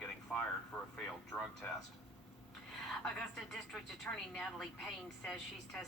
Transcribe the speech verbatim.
getting fired for a failed drug test. Augusta District Attorney Natalie Payne says she's tested